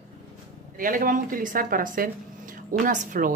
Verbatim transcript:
materiales que vamos a utilizar para hacer unas flores.